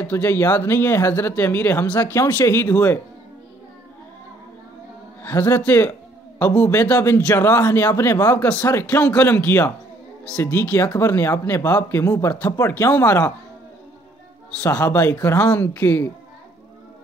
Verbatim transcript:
तुझे याद नहीं है हज़रत अमीर हमज़ा क्यों शहीद हुए? हज़रत अबू उबैदा बिन जर्राह ने अपने बाप का सर क्यों कलम किया? सिद्दीक़ अकबर ने अपने बाप के मुंह पर थप्पड़ क्यों मारा? सहाबा इकराम के